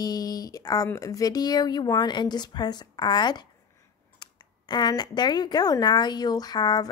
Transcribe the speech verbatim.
the um, video you want and just press add. And there you go. Now you'll have